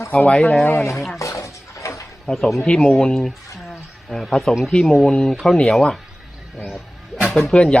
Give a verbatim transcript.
เอาไว้แล้วนะฮะผสมที่มูลผสมที่มูลข้าวเหนียวอ่ะเพื่อนๆย้